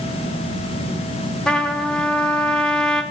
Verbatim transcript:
(no speech)